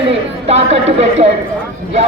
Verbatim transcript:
తాకట్టు పెట్టాడు.